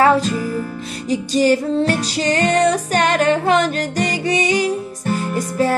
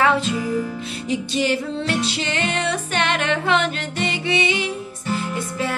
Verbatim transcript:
without you. You're giving me chills at a hundred degrees. It's better